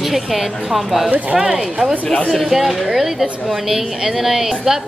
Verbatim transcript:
chicken combo. That's right. I was supposed to get up early this morning and then I slept